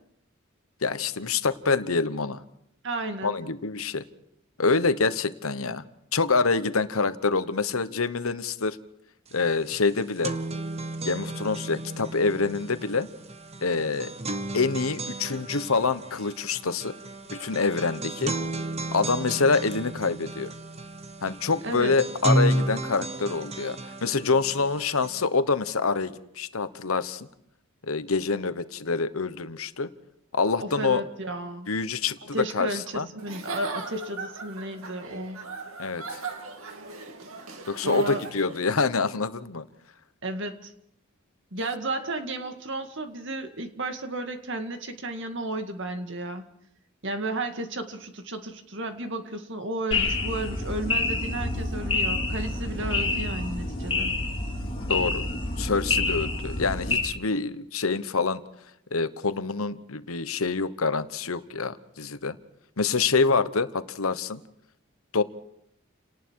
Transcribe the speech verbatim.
Ya işte müstakbel diyelim ona. Onun Aynen. gibi bir şey. Öyle gerçekten ya. Çok araya giden karakter oldu. Mesela Jaime Lannister e, şeyde bile Game of Thrones ya kitap evreninde bile e, en iyi üçüncü falan kılıç ustası. Bütün evrendeki. Adam mesela elini kaybediyor. Hani çok böyle Evet. araya giden karakter oldu ya. Mesela Jon Snow'un şansı o da mesela araya gitmişti hatırlarsın. E, gece nöbetçileri öldürmüştü. Of Allah'tan o evet ya. büyücü çıktı da Ateş karşısına. Kraliçesi mi? A- Ateş Cadısı mı neydi o? Evet. Yoksa o da Valla gidiyordu yani anladın mı? evet. Ya zaten Game of Thrones'u bizi ilk başta böyle kendine çeken yanı oydu bence ya. Yani böyle herkes çatır çutur çatır çutur. Ha, bir bakıyorsun o ölmüş bu ölmüş. Ölmez dediğin herkes ölüyor. Khaleesi bile öldü yani neticede. Doğru. Cersei de öldü. Yani hiçbir şeyin falan e, konumunun bir şeyi yok, garantisi yok ya dizide. Mesela şey vardı hatırlarsın.